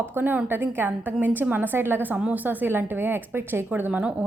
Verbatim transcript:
పాప్కార్నే ఉంటుంది. ఇంకా అంతకు మించి మన సైడ్ లాగా సమోసాస్ ఇలాంటివి ఎక్స్పెక్ట్ చేయకూడదు మనం.